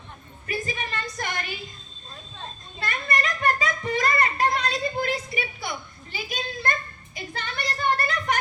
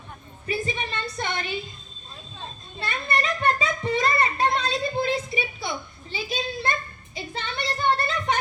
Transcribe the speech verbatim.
principal ma'am sorry ma'am, मैंने पता पूरा रट्टा मारी थी पूरी स्क्रिप्ट को, लेकिन मैं एग्जाम में जैसा होता है ना